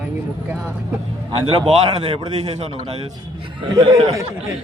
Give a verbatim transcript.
అందులో బాగున్నది ఎప్పుడు తీసేసావు నువ్వు నా చూసి